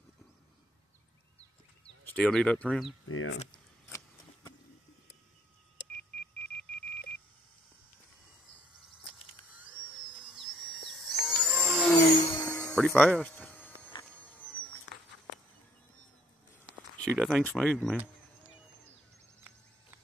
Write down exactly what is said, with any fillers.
Still need up trim? Yeah. Pretty fast. Shoot, that thing's smooth, man.